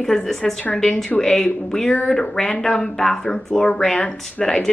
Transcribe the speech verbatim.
because this has turned into a weird random bathroom floor rant that I did